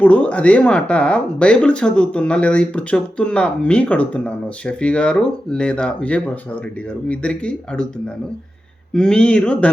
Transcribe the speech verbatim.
ఇప్పుడు అదే మాట బైబిల్ చదువుతున్నా లేదా ఇప్పుడు చెప్తున్నా మీకు అడుగుతున్నాను, షఫీ గారు లేదా విజయప్రసాద్ రెడ్డి గారు, మీ ఇద్దరికి అడుగుతున్నాను. మీరు